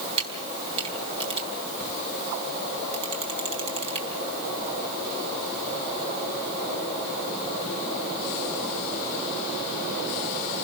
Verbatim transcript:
(no speech)